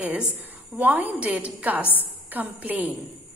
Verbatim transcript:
is, why did Gus complain?